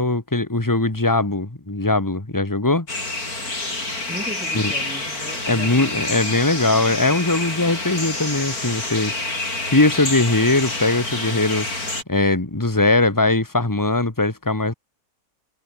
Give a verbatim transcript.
O, o jogo Diablo, Diablo, já jogou? Nunca joguei Diablo. É, muito, é bem legal. É um jogo de R P G também, assim, você cria o seu guerreiro, pega o seu guerreiro é, do zero, vai farmando pra ele ficar mais